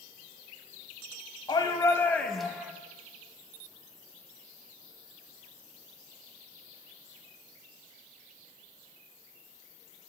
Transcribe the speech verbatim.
Are you ready?